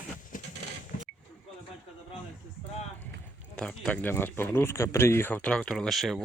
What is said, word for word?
Так, так, де у нас погрузка, приїхав, трактор лишив